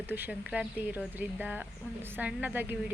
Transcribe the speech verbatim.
ಇವತ್ತು ಸಂಕ್ರಾಂತಿ ಇರೋದ್ರಿಂದ ಒಂದು ಸಣ್ಣದಾಗಿ ವಿಡಿಯೋ